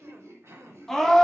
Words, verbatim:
Oh!